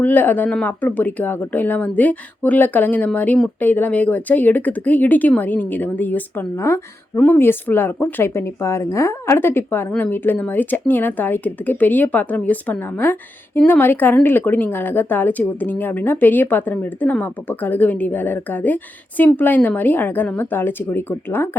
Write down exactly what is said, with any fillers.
உருளை அதாவது நம்ம அப்பளம் பொரிக்க ஆகட்டும், இல்லை வந்து உருளைக்கிழங்கு இந்த மாதிரி முட்டை இதெல்லாம் வேக வச்சா எடுக்கிறதுக்கு இடிக்கு மாதிரி நீங்கள் இதை வந்து யூஸ் பண்ணலாம். ரொம்ப யூஸ்ஃபுல்லாக இருக்கும். ட்ரை பண்ணி பாருங்கள். அடுத்த டிப் பாருங்கள். நம்ம வீட்டில் இந்த மாதிரி சட்னி எல்லாம் தாளிக்கிறதுக்கு பெரிய பாத்திரம் யூஸ் பண்ணாமல் இந்த மாதிரி கரண்டியில் கூட நீங்கள் அழகாக தாளித்து ஊற்றுனீங்க அப்படின்னா பெரிய பாத்திரம் எடுத்து நம்ம அப்பப்போ கழுக வேண்டிய வேலை இருக்காது. சிம்பிளாக இந்த மாதிரி அழகாக நம்ம தாளித்து கொடி கொட்டலாம்.